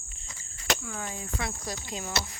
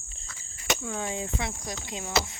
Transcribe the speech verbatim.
My front clip came off.